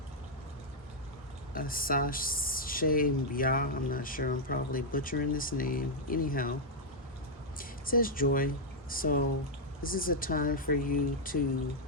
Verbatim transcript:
Asashembiya, I'm not sure, I'm probably butchering this name. Anyhow, it says joy. So this is a time for you to